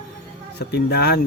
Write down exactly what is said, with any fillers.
sa tindahan.